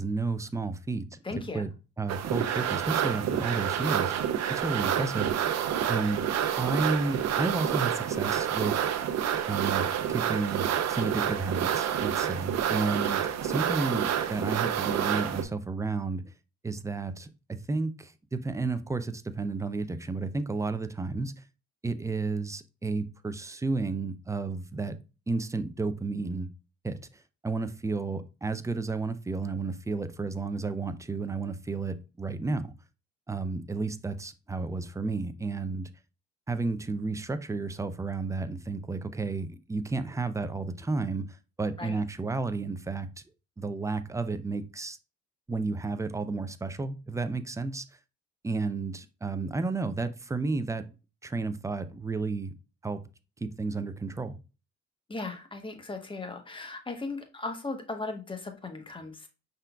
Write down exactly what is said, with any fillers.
No small feat to Thank you. quit uh, cold turkey, especially after all those years. That's really impressive. Um, I I've also had success with um, keeping some addictive habits, let's say. And something that I had to reorient myself around is that I think, dep- and of course it's dependent on the addiction, but I think a lot of the times it is a pursuing of that instant dopamine hit. I want to feel as good as I want to feel, and I want to feel it for as long as I want to, and I want to feel it right now. Um, at least that's how it was for me. And having to restructure yourself around that and think like, okay, you can't have that all the time, but in Right. actuality, in fact, the lack of it makes when you have it all the more special, if that makes sense. And um, I don't know, that for me, that train of thought really helped keep things under control. Yeah, I think so too. I think also a lot of discipline comes